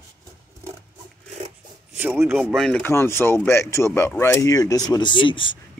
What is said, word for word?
So we're going to bring the console back to about right here. This is where the seats